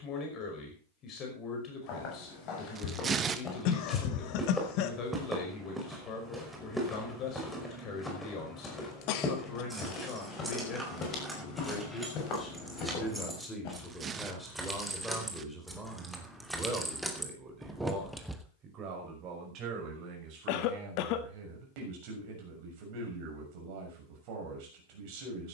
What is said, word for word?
Morning early, he sent word to the prince that he was proceeding to leave the kingdom, and without delay he went to Scarborough, where he found a vessel which carried him beyond sea. Subterranean shots made echoes from a great distance. They did not see until they passed beyond the boundaries of the mine. Well, he would say what he wanted. He growled involuntarily, laying his free hand on her head. He was too intimately familiar with the life of the forest to be serious